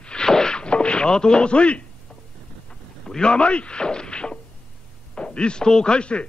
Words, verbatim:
スタートが遅い。振りが甘い。リストを返して